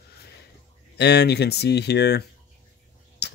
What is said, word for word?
And you can see here